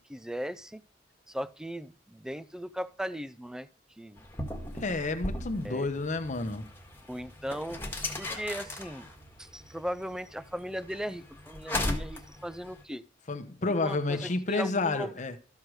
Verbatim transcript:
quisesse, só que dentro do capitalismo, né? Que é, é muito doido, é, né, mano? Então, porque assim, provavelmente a família dele é rica, a família dele é rica fazendo o quê? Provavelmente empresário, é.